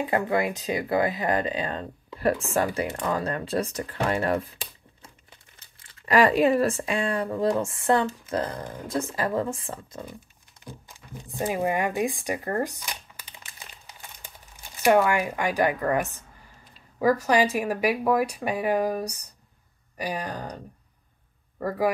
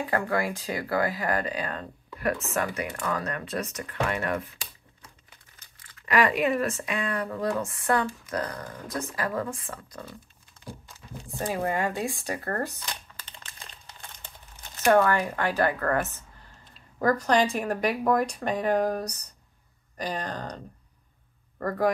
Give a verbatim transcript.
I think I'm going to go ahead and put something on them just to kind of add, you know, just add a little something. Just add a little something. So anyway, I have these stickers. So I, I digress. We're planting the big boy tomatoes, and we're going